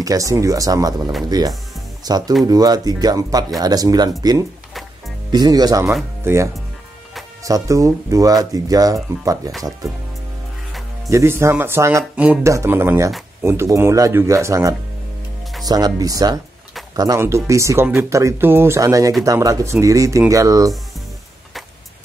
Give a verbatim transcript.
casing juga sama teman-teman itu ya. Satu, dua, tiga, empat ya, ada sembilan pin. Di sini juga sama tuh ya. Satu, dua, tiga, empat ya, satu. Jadi sangat sangat mudah teman-teman ya. Untuk pemula juga sangat sangat bisa. Karena untuk P C komputer itu seandainya kita merakit sendiri, tinggal